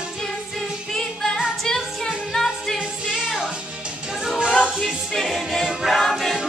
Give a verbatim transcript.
Keep spinning round and